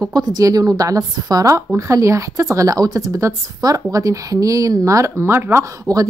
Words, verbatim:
الكوكوط ديالي ونوضع على الصفاره ونخليها حتى تغلى او تتبدا تصفر، وغادي نحني النار مره وغادي